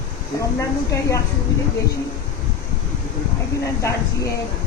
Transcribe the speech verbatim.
Onların da yaxşı bir de geçin. Aynen darciye.